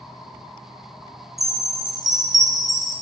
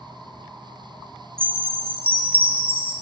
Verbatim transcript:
(no speech)